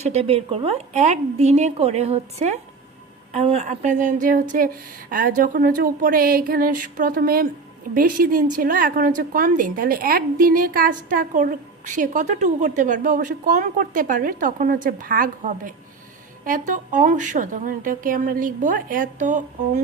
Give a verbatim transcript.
সেটা বের করব। একদিনে করে হচ্ছে আপনারা জানেন যে হচ্ছে যখন হচ্ছে উপরে এখানে প্রথমে বেশি দিন ছিল, এখন হচ্ছে কম দিন, তাহলে একদিনে কাজটা কর সে কতটুকু করতে পারবে, অবশ্যই কম করতে পারবে, তখন হচ্ছে ভাগ হবে এত অংশ, তখন এটাকে আমরা লিখব এত অংশ।